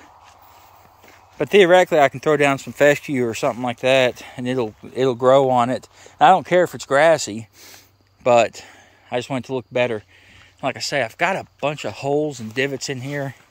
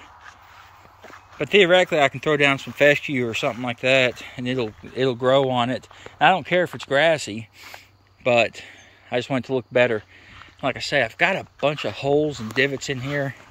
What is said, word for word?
But theoretically, I can throw down some fescue or something like that, and it'll it'll grow on it. I don't care if it's grassy, but I just want it to look better. Like I say, I've got a bunch of holes and divots in here.